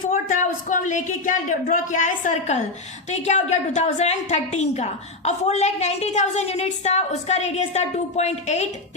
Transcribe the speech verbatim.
Four था उसको हम लेके क्या ड्रॉ किया है, सर्कल। तो ये क्या हो गया टू थाउजेंड थर्टीन का। और four lakh ninety thousand units था, उसका रेडियस था टू पॉइंट एट,